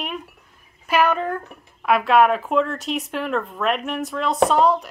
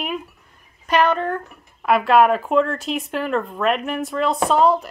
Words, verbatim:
powder. I've got a quarter teaspoon of Redmond's real salt.